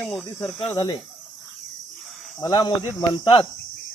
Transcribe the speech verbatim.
मोदी सरकार झाले. मला मोदी म्हणतात